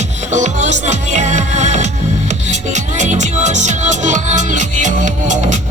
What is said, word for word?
ложная, найдешь обманную.